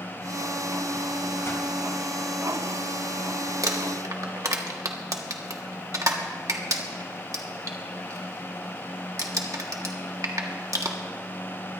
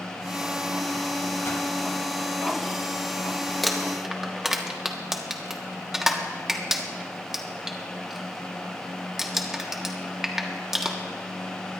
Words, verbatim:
(no speech)